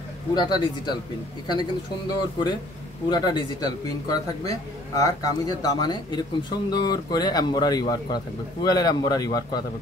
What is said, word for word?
পুরাটা digital print. এখানে কিন্তু সুন্দর করে পুরাটা ডিজিটাল প্রিন্ট করা থাকবে। আর কামিজের দামানে এরকম সুন্দর করে এমব্রয়ডারি ওয়ার্ক করা থাকবে, ফুয়েলের এমব্রয়ডারি ওয়ার্ক করা থাকবে।